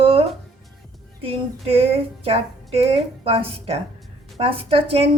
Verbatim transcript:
তিনটে, চারটে, পাঁচটা পাঁচটা চেন